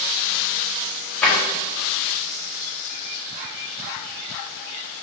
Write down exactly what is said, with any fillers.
(no speech)